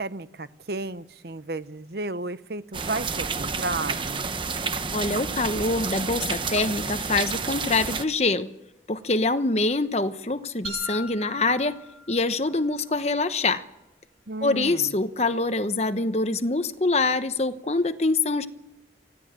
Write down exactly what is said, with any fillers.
térmica quente em vez de gelo, o efeito vai ser contrário? Olha, o calor da bolsa térmica faz o contrário do gelo, porque ele aumenta o fluxo de sangue na área e ajuda o músculo a relaxar. Por Hum, isso, o calor é usado em dores musculares ou quando a tensão